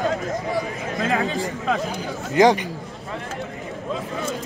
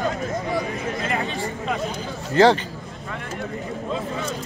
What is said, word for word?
ياك